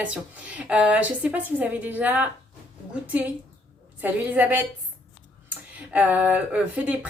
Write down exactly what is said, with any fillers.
Euh, je ne sais pas si vous avez déjà goûté. Salut Elisabeth. Euh, euh, fait des